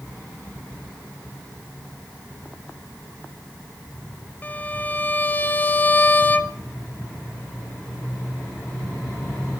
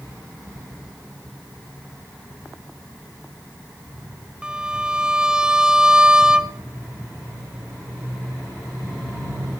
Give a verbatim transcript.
(no speech)